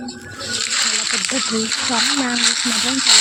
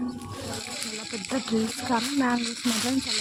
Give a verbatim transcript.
చాలా పెద్ద ట్రీస్ కానీ మ్యాంగోస్ మాత్రం చాలా